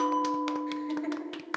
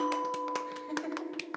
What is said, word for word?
(no speech)